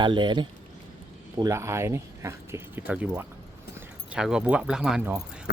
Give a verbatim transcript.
Jalan ni. Pula air ni. Ha, okey, kita pergi buat. Cara buat belah mana?